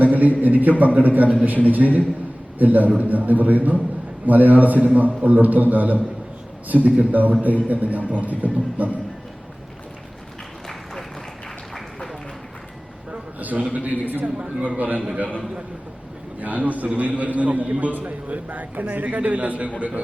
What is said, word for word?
എനിക്കും പങ്കെടുക്കാൻ എന്നെ ക്ഷണിച്ചതിന് എല്ലാവരോടും നന്ദി പറയുന്നു. മലയാള സിനിമ ഉള്ളിടത്തോളം കാലം സിദ്ധിക്കുണ്ടാവട്ടെ എന്ന് ഞാൻ പ്രാർത്ഥിക്കുന്നു. നന്ദി. അശോകനെ പറ്റി എനിക്കും ഒരുപാട് പറയാനുണ്ട്. കാരണം ഞാൻ സിനിമയിൽ വരുന്നതിന് മുമ്പ്